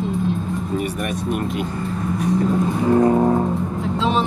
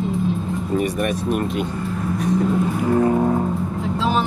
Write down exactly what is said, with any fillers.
Нездоровенький. Так дома